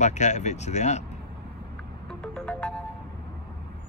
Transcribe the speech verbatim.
back out of it to the app.